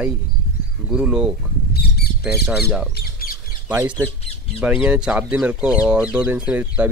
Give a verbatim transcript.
भाई गुरु लोग पहचान जाओ भाई। इसने बढ़िया ने चाप दी मेरे को और दो दिन से मेरी तबीयत